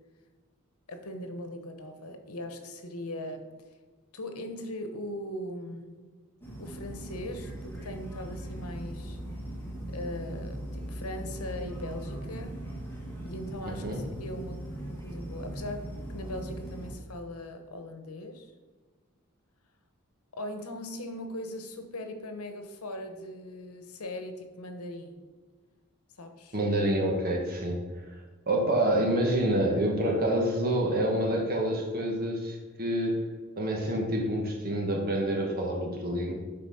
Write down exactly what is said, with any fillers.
aprender uma língua nova, e acho que seria estou entre o, o francês, porque tenho estado assim mais uh, tipo França e Bélgica, e então acho que eu, tipo, apesar que na Bélgica também se fala holandês, ou então assim uma coisa super, hiper, mega fora de série, tipo mandarim, sabes? Mandarim, ok, sim. Opa, imagina, eu por acaso é uma daquelas coisas que também sempre tive um gostinho de aprender a falar outra língua.